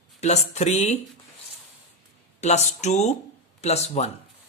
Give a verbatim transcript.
plus three plus two plus one.